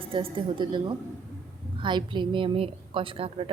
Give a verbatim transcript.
আস্তে আস্তে হতে দেবো। হাই ফ্লেমে আমি কষ কাঁকড়াটা